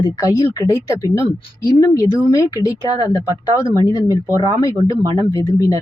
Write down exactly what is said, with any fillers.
அது கையில் கிடைத்த பின்னும் இன்னும் எதுவுமே கிடைக்காத அந்த பத்தாவது மனிதன் மேல் பொறாமை கொண்டு மனம் வெதும்பினர்.